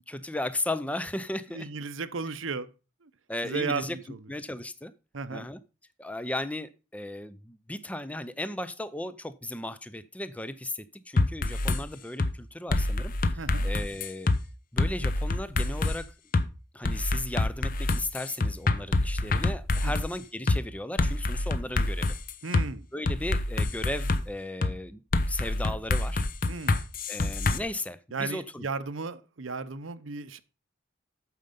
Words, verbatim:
kötü bir aksanla İngilizce konuşuyor. eee, Size İngilizce yardımcı oluyor. konuşmaya çalıştı. Hı Hı hı. hı. Aaa, yani, eee, bir tane, hani, en başta o çok bizi mahcup etti ve garip hissettik. Çünkü Japonlarda böyle bir kültür var sanırım. Hı hı. Eee, böyle Japonlar genel olarak, hani, siz yardım etmek isterseniz onların işlerine Hı her hı. zaman geri çeviriyorlar. Çünkü sonuçta onların görevi. Hımm. Böyle bir, eee, görev, eee, sevdaları var. Hımm. Eee, neyse, biz Yani oturduk. yardımı yardımı bir ş